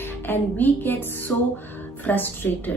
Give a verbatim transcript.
and we get so frustrated.